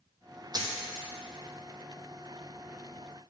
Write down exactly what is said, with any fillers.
(no speech)